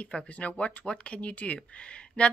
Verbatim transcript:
focus. Now, what, what can you do? Now,